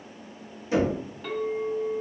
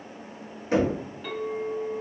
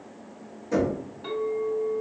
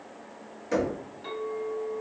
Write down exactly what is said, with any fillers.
(no speech)